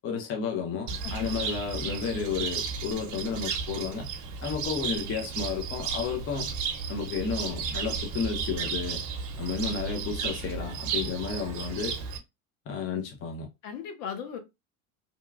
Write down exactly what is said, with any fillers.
ஒரு செவ்வகமோ, அந்த மாரி வெ வெவ்வேறு ஒரு உருவத்த வந்து நமக்கு போடுவாங்க. நமக்கும் கொஞ்சம் வித்தியாசமா இருக்கும். அவருக்கும் நமக்கு இன்னும் நல்லா புத்துணர்ச்சி வருது. நம்ம இன்னும் நெறைய புதுசா செய்யலாம் அப்படிங்கிற மாரி அவங்க வந்து அ நெனச்சுப்பாங்க. கண்டிப்பா. அதுவும்